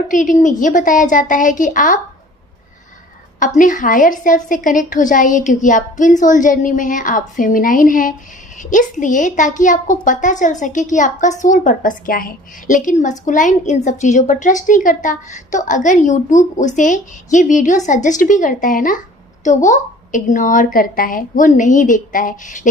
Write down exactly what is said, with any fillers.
Reading में ये बताया जाता है कि आप अपने हायर सेल्फ से कनेक्ट हो जाइए, क्योंकि आप ट्विन सोल जर्नी में हैं, आप फेमिनाइन हैं, इसलिए ताकि आपको पता चल सके कि आपका सोल पर्पस क्या है। लेकिन मस्कुलाइन इन सब चीज़ों पर ट्रस्ट नहीं करता, तो अगर यूट्यूब उसे ये वीडियो सजेस्ट भी करता है ना, तो वो इग्नोर करता है, वो नहीं देखता है।